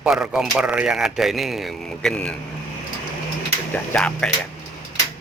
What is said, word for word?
Kompor-kompor yang ada ini mungkin sudah capek ya.